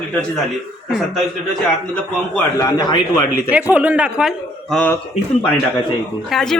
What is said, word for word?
लिटरची झाली तर सत्तावीस लिटरची आतमधला पंप वाढला आणि हाईट वाढली. हे खोलून दाखवाल. इथून पाणी टाकायचं इथून.